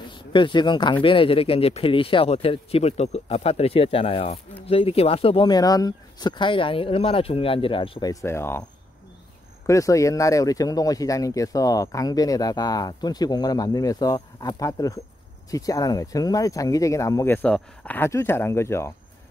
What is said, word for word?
그래서 지금 강변에 저렇게 이제 펠리시아 호텔 집을 또 그 아파트를 지었잖아요. 그래서 이렇게 와서 보면은 스카이라인이 얼마나 중요한지를 알 수가 있어요. 그래서 옛날에 우리 정동호 시장님께서 강변에다가 둔치공원을 만들면서 아파트를 짓지 않았는 거예요. 정말 장기적인 안목에서 아주 잘한 거죠.